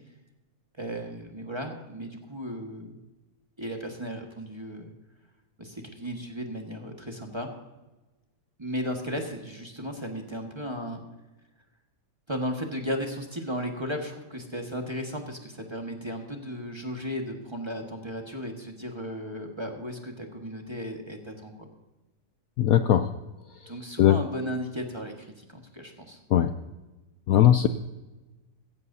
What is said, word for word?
Heu, mais voilà, mais du coup, heu et la personne elle a répondu, heu, bah, c'était quelqu'un qui me suivait de manière, heu, très sympa. Mais dans ce cas-là, c'est justement, ça mettait un peu un enfin, dans le fait de garder son style dans les collabs, je trouve que c'était assez intéressant parce que ça permettait un peu de jauger et de prendre la température et de se dire, heu, bah, où est-ce que ta communauté elle elle t'attend, quoi. D'accord. Donc souvent un bon indicateur les critiques en tout cas, je pense. Ouais. Non, non, c'est